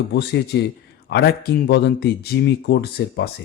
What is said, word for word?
বসিয়েছে আর এক কিংবদন্তি জিমি কোডসের পাশে।